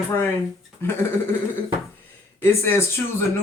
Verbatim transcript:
frame. It says choose a new